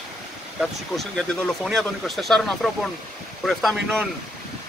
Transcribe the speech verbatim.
για τη δολοφονία των είκοσι τεσσάρων ανθρώπων προ επτά μηνών